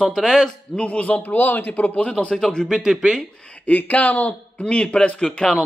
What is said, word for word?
cent treize nouveaux emplois ont été proposés dans le secteur du B T P et quarante mille, presque quarante